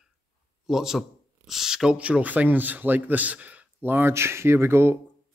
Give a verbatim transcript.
Lots of sculptural things like this large, here we go,